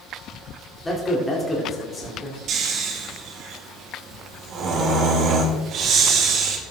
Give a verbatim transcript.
That's good, that's good, said the centaur.